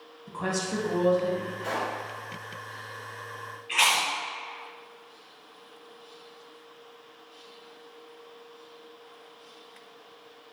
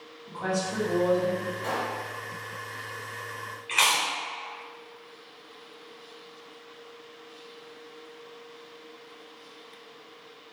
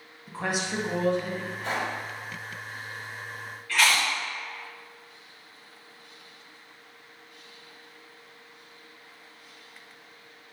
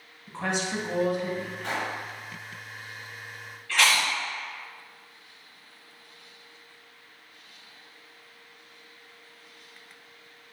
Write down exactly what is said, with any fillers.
Quest rewarded.